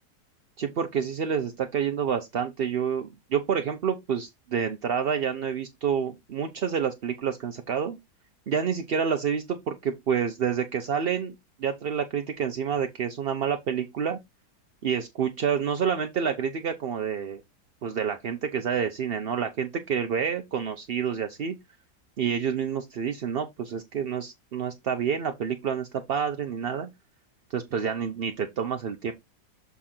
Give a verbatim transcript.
Sí, porque sí se les está cayendo bastante. Yo yo, por ejemplo, pues, de entrada ya no he visto muchas de las películas que han sacado. Ya ni siquiera las he visto porque, pues, desde que salen ya trae la crítica encima de que es una mala película y escuchas no solamente la crítica como de, pues, de la gente que sabe de cine, ¿no? La gente que ve, conocidos y así, y ellos mismos te dicen: "No, pues, es que no es no está bien, la película no está padre ni nada". Entonces, pues, ya ni ni te tomas el tiempo.